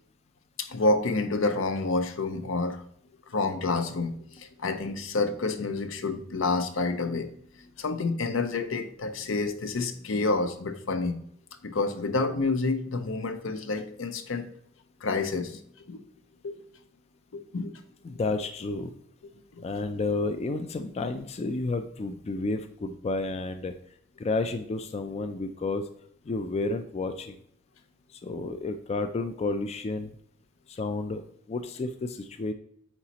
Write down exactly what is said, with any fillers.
walking into the wrong washroom or wrong classroom. I think circus music should blast right away. Something energetic that says this is chaos but funny. Because without music, the movement feels like instant crisis. That's true. And uh, even sometimes uh, you have to wave goodbye and crash into someone because you weren't watching. So a cartoon collision sound would save the situation.